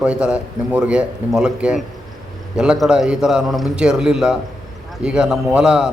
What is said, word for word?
ಹೋಯ್ತಾರೆ ನಿಮ್ಮೂರಿಗೆ ನಿಮ್ಮ ಹೊಲಕ್ಕೆ ಎಲ್ಲ ಕಡೆ ಈ ಥರ ನೋಡಿ ಮುಂಚೆ ಇರಲಿಲ್ಲ. ಈಗ ನಮ್ಮ ಹೊಲ